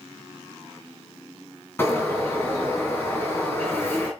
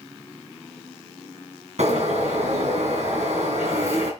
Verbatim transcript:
(no speech)